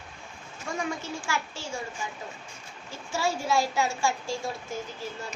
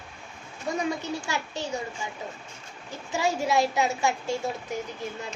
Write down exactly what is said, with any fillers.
അപ്പോൾ നമുക്ക് ഇനി കട്ട് ചെയ്ത് കൊടുക്കാം കേട്ടോ. ഇത്ര ഇതിനായിട്ടാണ് കട്ട് ചെയ്ത് കൊടുത്തിരിക്കുന്നത്.